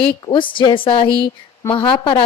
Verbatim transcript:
एक उस जैसा ही महापराक्रमी